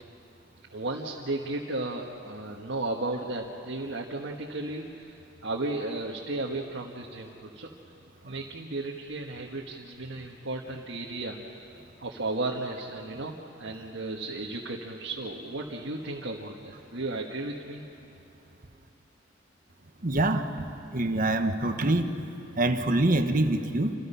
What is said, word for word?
Once they get uh, uh, know about that, they will automatically away uh, stay away from the junk food. So making directly and habits has been an important area of awareness and you know and uh, s- education. So what do you think about that? Do you agree with me? Yeah, I am totally and fully agree with you.